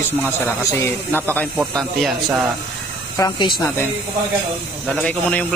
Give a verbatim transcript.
mga sira kasi napaka-importante yan sa crankcase natin. Lalagay ko muna yung